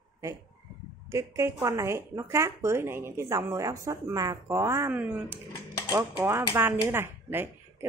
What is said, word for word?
Đấy, cái cái con này nó khác với này những cái dòng nồi áp suất mà có có có van như thế này. Đấy, cái